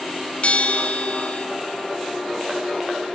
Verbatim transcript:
(no speech)